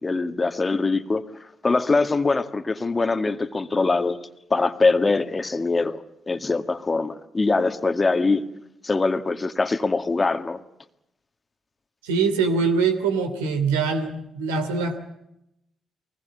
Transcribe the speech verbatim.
el de hacer el ridículo. Entonces las clases son buenas porque es un buen ambiente controlado para perder ese miedo en cierta forma. Y ya después de ahí se vuelve, pues es casi como jugar, ¿no? Sí, se vuelve como que ya haces la